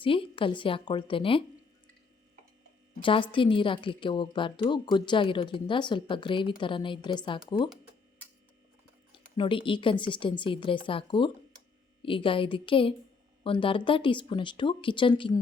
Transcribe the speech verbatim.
ಕಲಸಿ ಹಾಕ್ಕೊಳ್ತೇನೆ. ಜಾಸ್ತಿ ನೀರು ಹಾಕಲಿಕ್ಕೆ ಹೋಗಬಾರ್ದು, ಗೊಜ್ಜಾಗಿರೋದ್ರಿಂದ ಸ್ವಲ್ಪ ಗ್ರೇವಿ ಥರನೇ ಇದ್ದರೆ ಸಾಕು. ನೋಡಿ, ಈ ಕನ್ಸಿಸ್ಟೆನ್ಸಿ ಇದ್ದರೆ ಸಾಕು. ಈಗ ಇದಕ್ಕೆ ಒಂದು ಅರ್ಧ ಟೀ ಸ್ಪೂನಷ್ಟು ಕಿಚನ್ ಕಿಂಗ್